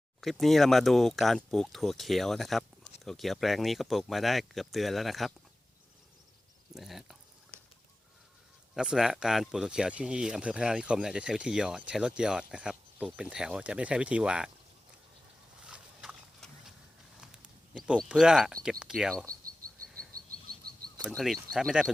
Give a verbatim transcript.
คลิปนี้เรามาดูการปลูกถั่วเขียวนะครับถั่วเขียวแปลงนี้ก็ปลูกมาได้เกือบเดือนแล้วนะครับนะฮะลักษณะการปลูกถั่วเขียวที่อำเภอพนัสนิคมเนี่ยจะใช้วิธีหยอดใช้รถหยอดนะครับปลูกเป็นแถวจะไม่ใช้วิธีหว่านนี่ปลูกเพื่อเก็บเกี่ยวผลผลิตถ้าไม่ได้ผล